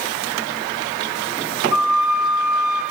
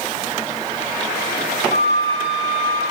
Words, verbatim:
(no speech)